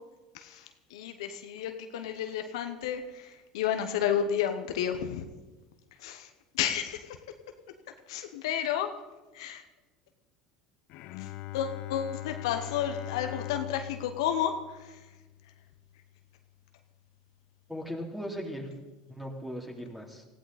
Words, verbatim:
y decidió que con el elefante iban a hacer algún día un trío. Pero entonces pasó algo tan trágico como... Como que no pudo seguir, no pudo seguir más.